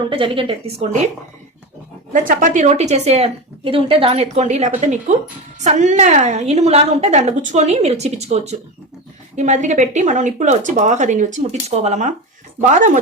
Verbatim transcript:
ఉంటే జల్లిగంట ఎత్తిసుకోండి. లేదా చపాతీ రోటీ చేసే ఇది ఉంటే దాన్ని ఎత్తుకోండి. లేకపోతే మీకు సన్న ఇనుములాగా ఉంటే దాన్ని గుచ్చుకొని మీరు చీపించుకోవచ్చు. ఈ మాదిరిగా పెట్టి మనం నిప్పులో వచ్చి బాగా దీన్ని వచ్చి ముట్టించుకోవాలమ్మా. బాదం